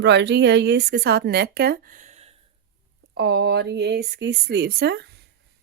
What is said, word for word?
Embroidery है, ये इसके साथ नेक है और ये इसकी स्लीव्स है।